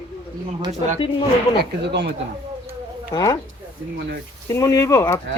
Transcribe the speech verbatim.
তিন মন হইতো এক কেজি কম হইতো না হ্যাঁ তিন মন তিন মন হইবো আচ্ছা